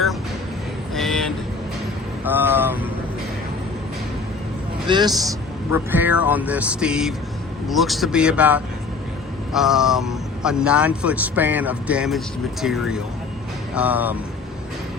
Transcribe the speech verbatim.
And um, this repair on this, Steve, looks to be about um, a nine foot span of damaged material. Um,